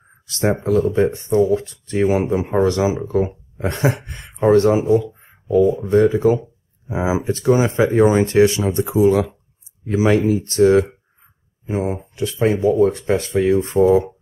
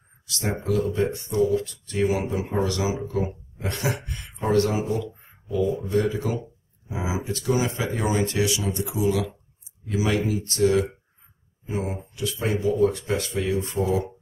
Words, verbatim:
step, a little bit of thought. Do you want them horizontal, uh, horizontal or vertical? Um, it's going to affect the orientation of the cooler. You might need to, you know, just find what works best for you for